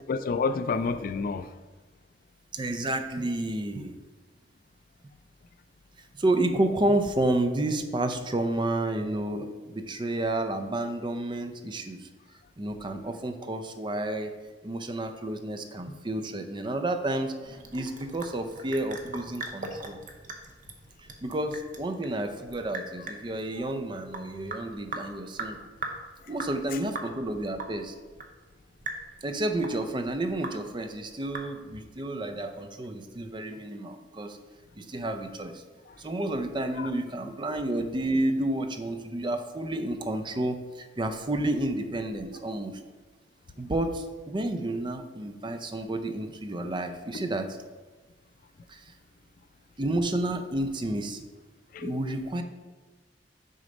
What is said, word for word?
Question: what if I'm not enough? Exactly. So it could come from this past trauma, you know, betrayal, abandonment issues, you know, can often cause why emotional closeness can feel threatening. Another times is because of fear of losing control. Because one thing I figured out is if you're a young man or you're a young lady and you're single, most of the time you have control of your affairs. Except with your friends, and even with your friends, you still you still like their control is still very minimal because you still have a choice. So most of the time, you know, you can plan your day, do what you want to do. You are fully in control. You are fully independent almost. But when you now invite somebody into your life, you see that emotional intimacy it will require